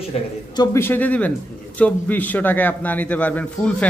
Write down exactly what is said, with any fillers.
চব্বিশশো টাকা দিয়ে চব্বিশশো দিয়ে দিবেন। চব্বিশশো টাকায় আপনারা নিতে পারবেন ফুল ফ্যামিলি।